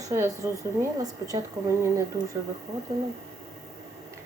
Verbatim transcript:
Що я зрозуміла, спочатку мені не дуже виходило.